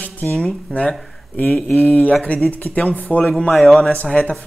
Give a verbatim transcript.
time, né? E, e acredito que tem um fôlego maior nessa reta